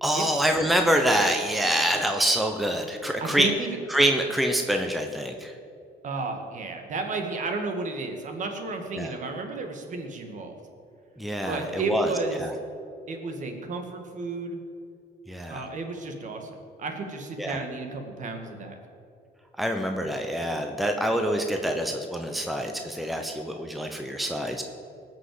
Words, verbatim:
Oh, I remember that. Yeah, that was so good. Cre I'm cream thinking cream cream spinach, I think. Oh, yeah, that might be I don't know what it is. I'm not sure what I'm thinking Yeah. of. I remember there was spinach involved, but Yeah, it it was, yeah. was it was a comfort food. Yeah. Uh, it was just awesome. I could just sit down Yeah. and eat a couple pounds of that. I remember that, yeah. That I would always get that as as one of the sides 'cause they'd ask you, "What would you like for your sides?"